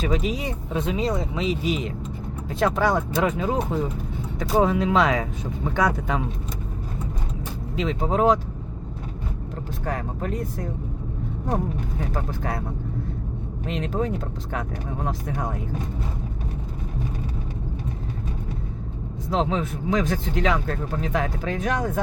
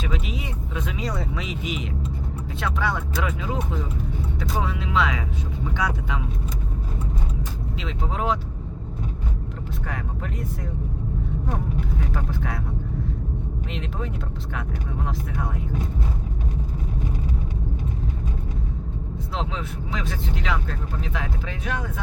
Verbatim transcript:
водії розуміли мої дії. Хоча в правилах дорожнього руху такого немає, щоб вмикати там білий поворот, пропускаємо поліцію. Ну, не пропускаємо. Ми її не повинні пропускати, вона встигала їхати. Знов, ми, ми вже цю ділянку, як ви пам'ятаєте, проїжджали.